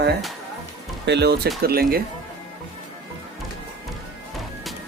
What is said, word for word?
है, पहले वो चेक कर लेंगे।